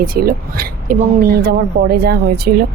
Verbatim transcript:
ছিল এবং নিয়ে যাওয়ার পরে যা হয়েছিল